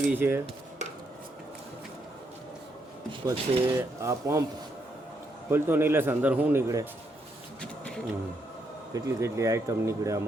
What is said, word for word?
છે પછી આ પંપ ખોલતો નહીં એટલે અંદર શું નીકળે કેટલી કેટલી આઈટમ નીકળે આમાં.